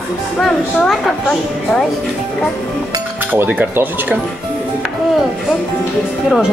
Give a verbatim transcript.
Мам, была картошечка. А вот и картошечка? Пирожное.